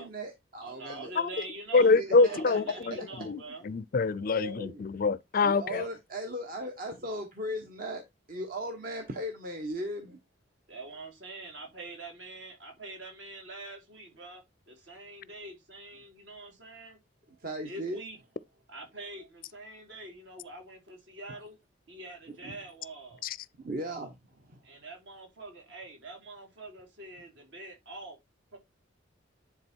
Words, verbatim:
And you pay the light, you go to the right. Oh, okay. Hey, look, I, I sold prison. Not you. Older man paid the man. You hear me? That's what I'm saying. I paid that man. I paid that man last week, bro. The same day, same. You know what I'm saying? Tight this shit. Week, I paid the same day. You know, I went for Seattle. He had the Jaguars. Yeah. And that motherfucker, hey, that motherfucker said the bet off.